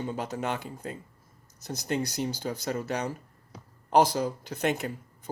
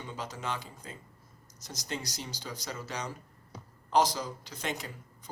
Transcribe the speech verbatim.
him about the knocking thing, since things seems to have settled down. Also, to thank him